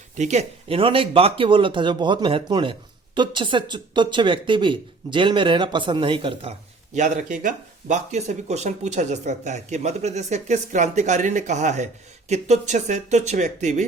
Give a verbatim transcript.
ठीक है। इन्होंने एक वाक्य बोला था जो बहुत महत्वपूर्ण है, तुच्छ से तुच्छ व्यक्ति भी जेल में रहना पसंद नहीं करता। याद रखिएगा, वाक्यों से भी क्वेश्चन पूछा जा सकता है कि मध्य प्रदेश के किस क्रांतिकारी ने कहा है कि तुच्छ से तुच्छ व्यक्ति भी